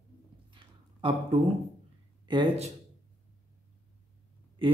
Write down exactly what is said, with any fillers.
up to H